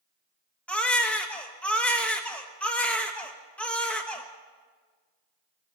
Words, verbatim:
(no speech)